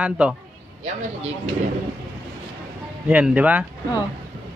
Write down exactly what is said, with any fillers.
Ano to? Yan, di ba? Oo.